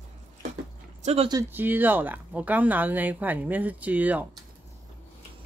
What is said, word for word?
这个是鸡肉啦，我刚拿的那一块里面是鸡肉。